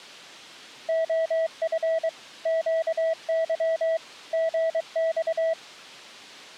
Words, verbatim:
(no speech)